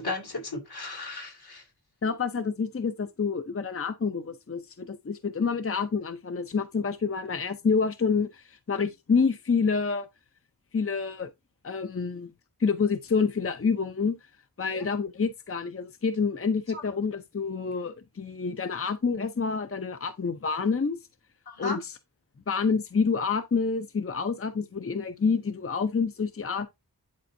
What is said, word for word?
gar nicht sitzen. Ich glaube, was halt das Wichtige ist, dass du über deine Atmung bewusst wirst. Ich würde ich würd immer mit der Atmung anfangen. Also ich mache zum Beispiel bei meinen ersten Yoga-Stunden, mache ich nie viele, viele, ähm, viele Positionen, viele Übungen, weil darum geht es gar nicht. Also es geht im Endeffekt darum, dass du die, deine Atmung erstmal, deine Atmung wahrnimmst Aha. und wahrnimmst, wie du atmest, wie du ausatmest, wo die Energie, die du aufnimmst durch die Atmung,